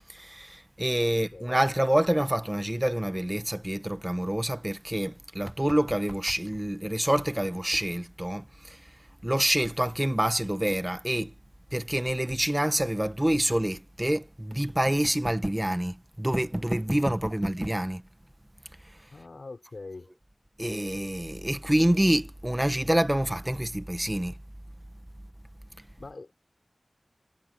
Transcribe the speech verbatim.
E un'altra volta abbiamo fatto una gita di una bellezza, Pietro, clamorosa, perché l'atollo che avevo scel- il resort che avevo scelto, l'ho scelto anche in base dove era e perché nelle vicinanze aveva due isolette di paesi maldiviani, dove, dove vivono proprio i maldiviani. Ah, ok. E, e quindi una gita l'abbiamo fatta in questi paesini. Ma